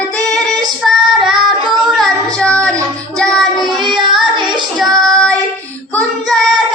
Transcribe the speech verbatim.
তিরিশ পারা কোরআন শরীফ জানিয়া নিশ্চয় কোন